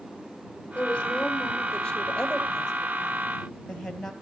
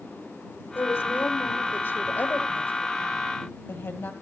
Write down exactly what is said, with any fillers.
There was no one that she had ever passed before that had not